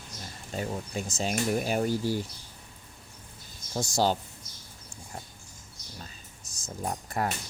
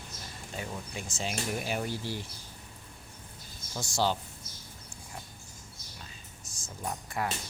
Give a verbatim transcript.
ไดโอดเปล่งแสงหรือ แอล อี ดี ทดสอบนะครับมาสลับข้าง